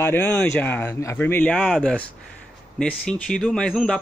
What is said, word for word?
laranja, avermelhadas, nesse sentido, mas não dá